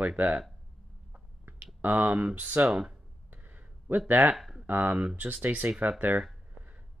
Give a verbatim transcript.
like that. Um, so, with that, um, just stay safe out there.